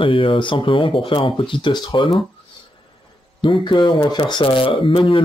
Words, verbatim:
et euh, simplement pour faire un petit test run. Donc euh, on va faire ça manuellement.